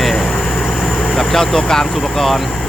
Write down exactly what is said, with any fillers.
กับเจ้าตัวกลางสุปกรณ์